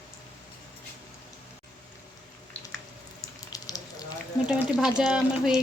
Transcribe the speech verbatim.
মোটামুটি ভাজা আমার হয়ে